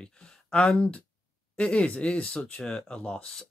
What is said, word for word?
And it is, it is such a, a loss.